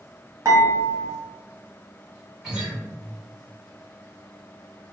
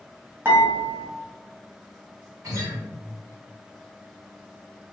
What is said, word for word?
(no speech)